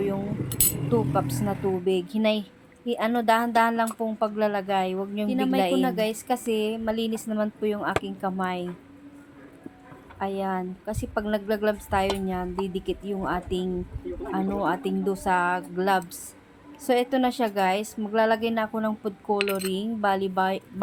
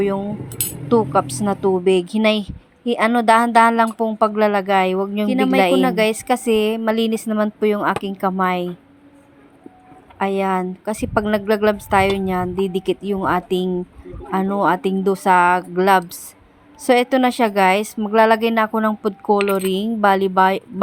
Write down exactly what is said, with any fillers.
yung two cups na tubig. Hinay, hi, ano, dahan-dahan lang pong paglalagay. Huwag niyong biglain. Hinamay ko na guys kasi malinis naman po yung aking kamay. Ayan, kasi pag nagla-gloves tayo niyan, didikit yung ating, ano, ating do sa gloves. So, ito na siya guys. Maglalagay na ako ng food coloring. Bali,